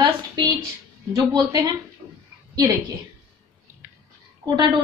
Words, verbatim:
dust peach जो बोलते हैं, ये देखिए कोटाडोली